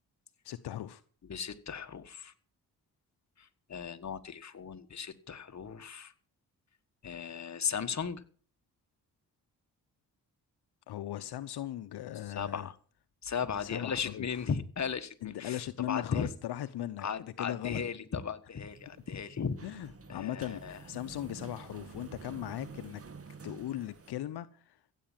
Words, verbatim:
ست حروف. بست حروف. آه نوع تليفون بست حروف. آه سامسونج. هو سامسونج آه. سبعة. سبعة دي سبع قلشت حروف. مني قلشت مني. انت قلشت طب منك خالص، عدي. انت راحت منك ده عد... كده عديها غلط. لي، طب عديها لي عديها لي. عامة آه سامسونج سبع حروف، وانت كان معاك انك تقول الكلمة